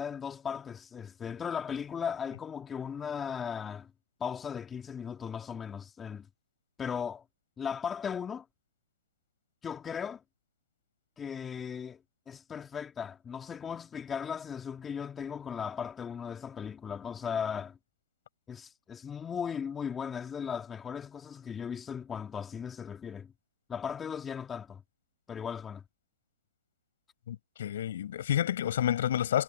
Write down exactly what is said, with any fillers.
en dos partes. Este, dentro de la película hay como que una pausa de quince minutos más o menos. En- pero la parte uno, yo creo que es perfecta. No sé cómo explicar la sensación que yo tengo con la parte uno de esta película. O sea, es, es muy, muy buena. Es de las mejores cosas que yo he visto en cuanto a cine se refiere. La parte dos ya no tanto, pero igual es buena. Que fíjate que, o sea, mientras me lo estabas